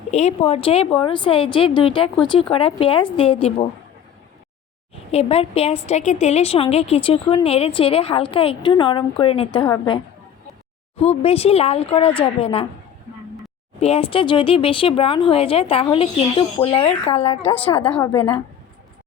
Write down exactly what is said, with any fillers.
এই পর্যায়ে বড় সাইজের দুইটা কুচি করা পেঁয়াজ দিয়ে দিব। এবার পেঁয়াজটাকে তেলের সঙ্গে কিছুক্ষণ নেড়ে চেড়ে হালকা একটু নরম করে নিতে হবে। খুব বেশি লাল করা যাবে না। পেঁয়াজটা যদি বেশি ব্রাউন হয়ে যায় তাহলে কিন্তু পোলাওয়ের কালারটা সাদা হবে না।